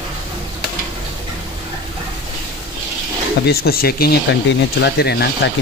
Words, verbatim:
अब इसको सेकेंगे, कंटिन्यू चलाते रहना ताकि